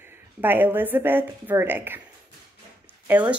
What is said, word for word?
by Elizabeth Verdick. Illustration